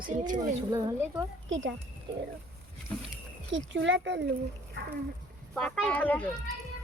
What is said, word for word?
চুলা ধরলে তোর কিটা কি চুলাতে লু পাতাই ভালো